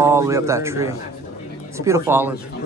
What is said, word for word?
all the way up that tree. It's a beautiful olive.